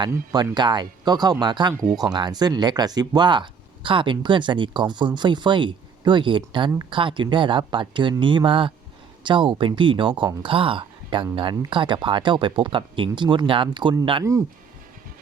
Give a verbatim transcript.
บอนกายก็เข้ามาข้างหูของหานเซินและกระซิบว่าข้าเป็นเพื่อนสนิทของเฟิงเฟ่ยเฟ่ยด้วยเหตุนั้นข้าจึงได้รับบัตรเชิญนี้มาเจ้าเป็นพี่น้องของข้าดังนั้นข้าจะพาเจ้าไปพบกับหญิงที่งดงามคนนั้น